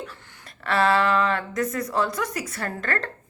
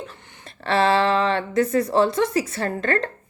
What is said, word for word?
uh, this is also six hundred